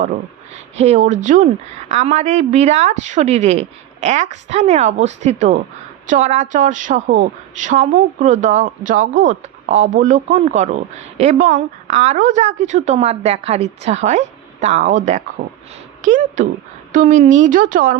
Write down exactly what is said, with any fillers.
করো। হে অর্জুন, আমার এই বিরাট শরীরে এক স্থানে অবস্থিত চরাচর সহ সমগ্র জগৎ অবলোকন করো এবং আরও যা কিছু তোমার দেখার ইচ্ছা হয় তাও দেখো, কিন্তু তুমি নিজ চর্ম